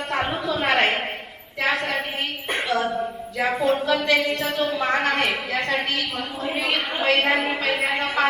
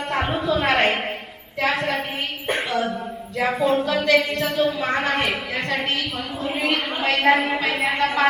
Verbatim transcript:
चालूच होणार आहे. त्यासाठी ज्या कोणकण देवीचा जो मान आहे त्यासाठी महिलांनी पहिल्यांदा